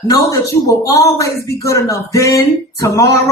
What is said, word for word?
Know that you will always be good enough then, tomorrow,